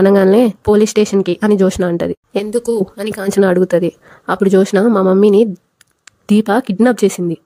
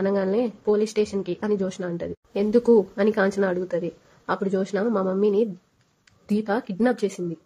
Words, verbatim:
అనగానే పోలీస్ స్టేషన్కి అని జోష్న అంటది. ఎందుకు అని కాంచన అడుగుతుంది. అప్పుడు జోష్న మా మమ్మీని దీప కిడ్నాప్ చేసింది